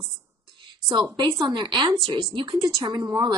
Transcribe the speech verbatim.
So based on their answers, you can determine more or less